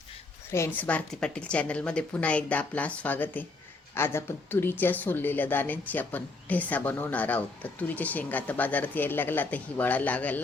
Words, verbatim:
Friends, Bharti Patil चॅनलमध्ये पुन्हा एकदा आपला स्वागत आहे. आज आपण तुरीच्या सोललेल्या दाण्यांची आपण ठेसा बनवणार आहोत. तर तुरीच्या शेंगा आता बाजारात यायला लागला, आता हिवाळा लागायला